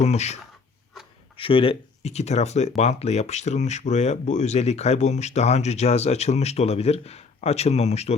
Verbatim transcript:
Olmuş. Şöyle iki taraflı bantla yapıştırılmış buraya. Bu özelliği kaybolmuş. Daha önce cihaz açılmış da olabilir. Açılmamış da olabilir.